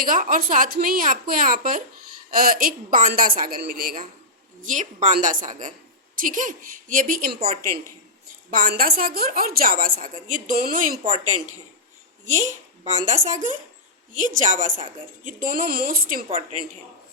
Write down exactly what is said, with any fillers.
और साथ में ही आपको यहाँ पर एक बांदा सागर मिलेगा, ये बांदा सागर, ठीक है, ये भी इम्पॉर्टेंट है। बांदा सागर और जावा सागर ये दोनों इम्पॉर्टेंट हैं। ये बांदा सागर, ये जावा सागर, ये दोनों मोस्ट इम्पॉर्टेंट हैं।